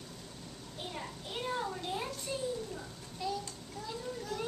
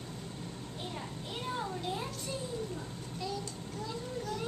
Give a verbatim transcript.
Era, era o dancing.